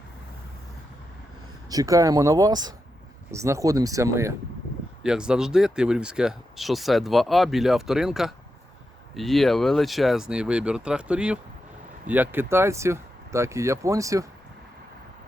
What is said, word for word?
Чекаємо на вас. Знаходимося ми, як завжди, Тиврівське шосе два А біля авторинка. Є величезний вибір тракторів, як китайців, так і японців.